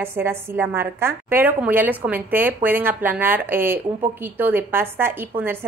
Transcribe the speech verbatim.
hacer así la marca, pero como ya les comenté, pueden aplanar eh, un poquito de pasta y ponerse